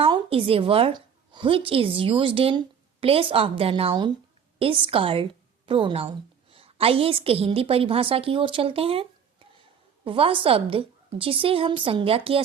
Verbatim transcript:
Noun is a word which is used in place of the noun is called pronoun. आइए इसके हिंदी परिभाषा की ओर चलते हैं। वह शब्द जिसे हम संज्ञा की